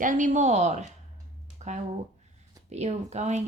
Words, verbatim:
Tell me more. Okay, well, but you're going